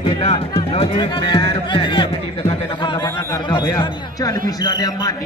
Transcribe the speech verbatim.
लो जी पैर पैरी अपनी टीम दिखाते नंबर दबाना करता होया चल पिछला लिया